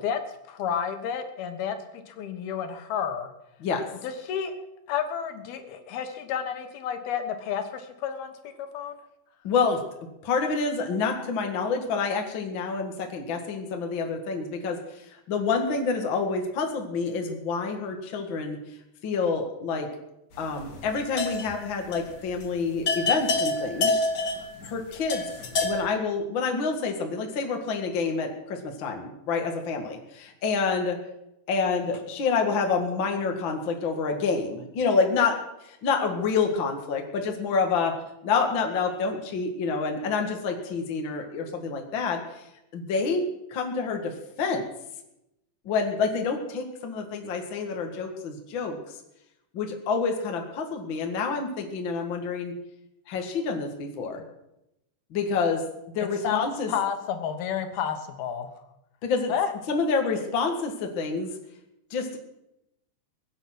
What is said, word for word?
That's private, and that's between you and her. Yes. Does she ever do, has she done anything like that in the past where she put it on speakerphone? Well, part of it is not to my knowledge, but I actually now am second guessing some of the other things, because the one thing that has always puzzled me is why her children feel like um, every time we have had like family events and things, her kids, when I will, when I will say something, like say we're playing a game at Christmas time, right, as a family, and and she and I will have a minor conflict over a game, you know, like not not a real conflict, but just more of a no, no, no, don't cheat, you know, and, and I'm just like teasing or or something like that. They come to her defense when, like, they don't take some of the things I say that are jokes as jokes, which always kind of puzzled me. And now I'm thinking and I'm wondering, has she done this before? Because their it responses sounds possible, very possible. Because it's, some of their responses to things just